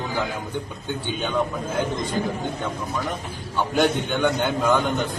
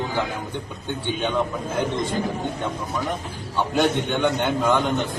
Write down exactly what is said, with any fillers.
जाण्यामध्ये प्रत्येक जिल्ह्याला आपण न्याय देऊ शकत नाही, त्याप्रमाणे आपल्या जिल्ह्याला न्याय मिळाला नसेल